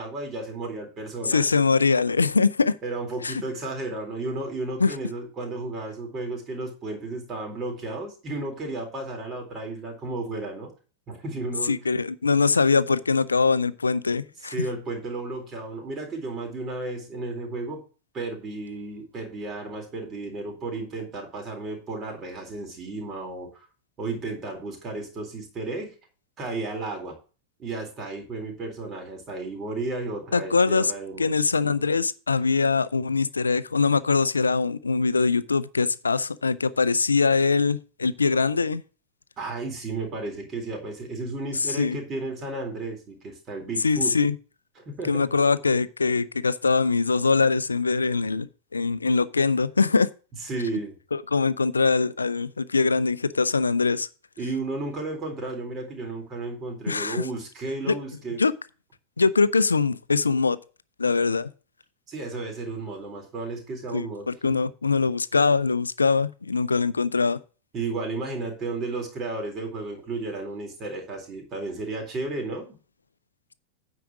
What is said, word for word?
agua y ya se moría el Se, se personaje. moría, le. Era un poquito exagerado, ¿no? Y uno, y uno que en eso, cuando jugaba esos juegos que los puentes estaban bloqueados y uno quería pasar a la otra isla como fuera, ¿no? Y uno, Sí, que no, no sabía por qué no acababa en el puente. sí, el puente lo bloqueaba uno. Mira que yo más de una vez en ese juego perdí, perdí armas, perdí dinero por intentar pasarme por las rejas encima o, o intentar buscar estos easter eggs, caía al agua. Y hasta ahí fue mi personaje, hasta ahí moría y ¿Te otra vez tierra de acuerdas que en el San Andrés había un easter egg? O no me acuerdo si era un, un video de YouTube que, es, aso- eh, que aparecía el, el pie grande. Ay, sí, me parece que sí. pues, ese es un easter egg que Sí, tiene el San Andrés y que está el sí, Bigfoot. sí. Que me acordaba que, que, que gastaba mis dos dólares en ver en el en, en Loquendo Sí, co- cómo encontrar al, al, al pie grande en G T A San Andrés. y uno nunca lo ha encontrado. Yo mira que yo nunca lo encontré. Yo lo busqué y lo Yo, busqué. yo, yo creo que es un, es un mod, la verdad. Sí, eso debe ser un mod. Lo más probable es que sea un Sí, mod. porque uno, uno lo buscaba, lo buscaba y nunca lo encontraba. Igual imagínate donde los creadores del juego incluyeran un easter egg así. También sería chévere, ¿no?